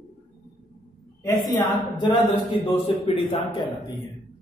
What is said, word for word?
ऐसी आंख जरा दृष्टि दोष से पीड़ित आंख कहलाती है।